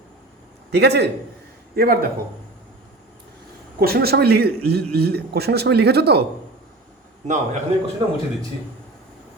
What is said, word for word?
ঠিক আছে, এবার দেখো কোশ্চেনের সবাই কোশ্চেনের সবাই লিখেছো তো? না, এখন এই কোশ্চেনটা মুছে দিচ্ছি।